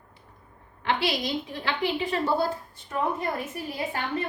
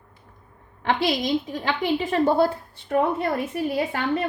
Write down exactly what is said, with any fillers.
आपकी आपकी इंट्यूशन बहुत स्ट्रॉन्ग है और इसीलिए सामने